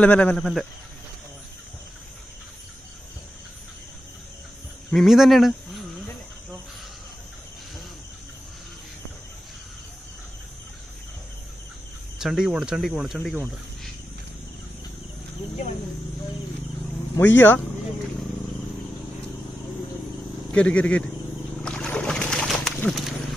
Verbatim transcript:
മെല്ലെ മെല്ലെ മെല്ലെ മീൻ തന്നെയാണ്. ചണ്ടിക്ക് പോണ്ട ചണ്ടിക്ക് പോണ്ട ചണ്ടിക്ക് പോണ്ട മൊയ്യ കേട്ട് കേട്ട് കേട്ട്